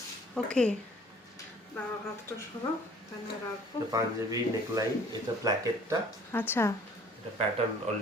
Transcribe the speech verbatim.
ওকে দাও হাতটা সরাও তাহলে রাখবো পাঞ্জাবি নেকলাইন এটা প্ল্যাকেটটা আচ্ছা এটা প্যাটার্ন